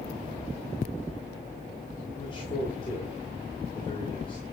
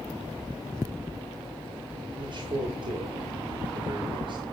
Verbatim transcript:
Let's roll it.